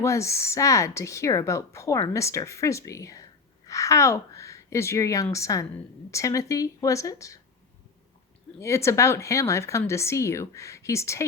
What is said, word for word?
It was sad to hear about poor Mister Frisby. How is your young son? Timothy, was it? It's about him I've come to see you. He's taken